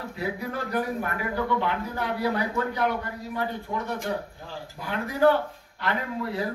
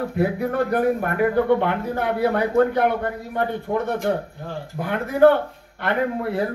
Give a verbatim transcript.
फेंकीनो जणी भांडे जो को भांडदीनो आ बे माई कोण चालो करी ई माटी छोड़ दे छ भांडदीनो आने